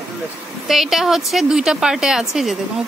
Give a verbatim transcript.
তো এটা হচ্ছে দুইটা পার্টে আছে, যে দেখুন